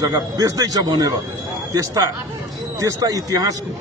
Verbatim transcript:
जग्गा बेच्दैछ भनेर त्यस्ता त्यस्ता इतिहास